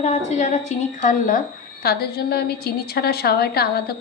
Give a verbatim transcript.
আছে যারা চিনি খান না তাদের জন্য আমি চিনি ছাড়া সেমাইটা আলাদা